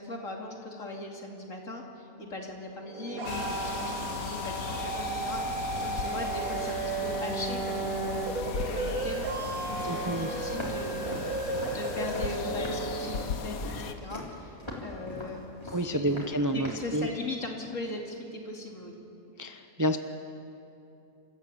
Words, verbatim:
Toi, par exemple, tu peux travailler le samedi matin et pas le samedi après-midi, ou c'est vrai que des fois, c'est un petit peu haché, c'est difficile de faire des journées sportives, et cetera. Euh, oui, sur des week-ends en entier. Ça limite un petit peu les activités possibles, oui. Bien sûr.